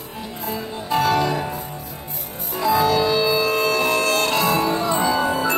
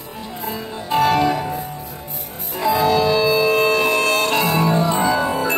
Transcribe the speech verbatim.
(no speech)